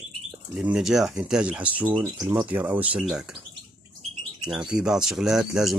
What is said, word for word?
للنجاح في إنتاج الحسون في المطير أو السلاك. يعني في بعض شغلات لازم